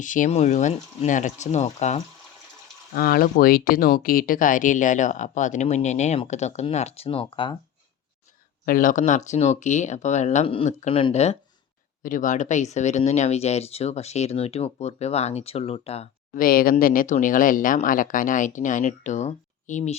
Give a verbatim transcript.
മീശയും മുഴുവൻ നിറച്ച് നോക്കാം. ആൾ പോയിട്ട് നോക്കിയിട്ട് കാര്യമില്ലല്ലോ. അപ്പോൾ അതിന് മുന്നേ നമുക്ക് ഇതൊക്കെ നിറച്ച് നോക്കാം. വെള്ളമൊക്കെ നിറച്ച് നോക്കി. അപ്പോൾ വെള്ളം നിൽക്കുന്നുണ്ട്. ഒരുപാട് പൈസ വരുമെന്ന് ഞാൻ വിചാരിച്ചു. പക്ഷേ ഇരുന്നൂറ്റി മുപ്പത് റുപ്യ വാങ്ങിച്ചുള്ളൂ കേട്ടോ. വേഗം തന്നെ തുണികളെല്ലാം അലക്കാനായിട്ട് ഞാൻ ഇട്ടു. ഈ